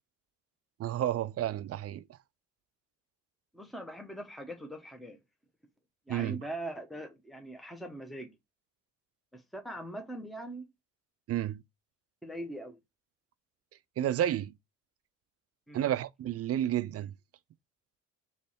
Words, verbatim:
آه فعلًا ده حقيقة. بُص أنا باحب ده في حاجات وده في حاجات، يعني إمم. ده ده يعني حسب مزاجي، بس أنا عامةً يعني إمم. ليلي أوي. إيه ده زيي، أنا إمم. باحب الليل جدًا.